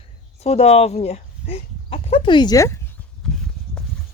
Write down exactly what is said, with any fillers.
Cudownie. A kto tu idzie?